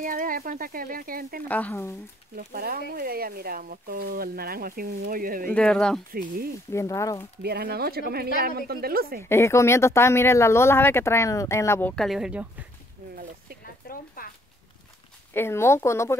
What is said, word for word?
Ya deja para que vean que hay gente. Ajá. Nos parábamos y de allá mirábamos todo el naranjo así un hoyo de ¿De verdad? Sí. Bien raro. Vieras en la noche cómo se mira el montón de luces. Es que comiendo estaba, miren las lolas a ver que traen en la boca, le dije yo. La trompa. El moco, no porque